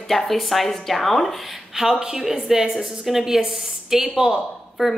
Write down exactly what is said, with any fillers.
definitely sized down. How cute is this? This is gonna be a staple for